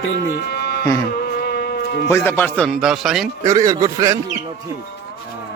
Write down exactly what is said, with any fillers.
Tell me. Who is the person? The Shaheen? Your, your good friend?